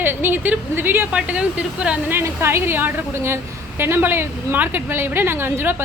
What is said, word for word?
நீங்கள் திரு இந்த வீடியோ பாட்டுக்காக திருப்பூர் இருந்ததுன்னா எனக்கு காய்கறி ஆர்டர் கொடுங்க. தென்னம்பாளையம் மார்க்கெட் விலையை விட நாங்கள் அஞ்சு ரூபா